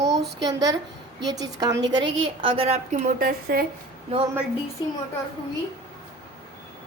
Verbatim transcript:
वो उसके अंदर ये चीज़ काम नहीं करेगी। अगर आपकी मोटर से नॉर्मल डीसी मोटर हुई